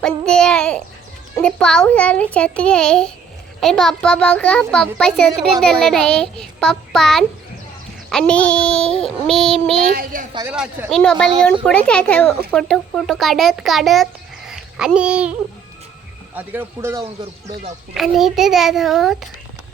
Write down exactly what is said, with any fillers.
म्हणजे पाऊस आणि छत्री आहे आणि पप्पा बघा पप्पा छत्री धरलं नाही पप्पा आणि मी मी मी मोबाईल घेऊन पुढे जायचं फोटो फोटो काढत काढत आणि पुढे जाऊन कर पुढे जा आणि इथे जात आहोत.